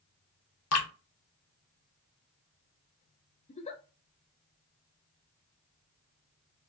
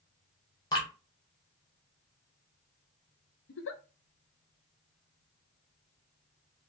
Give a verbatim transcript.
(no speech)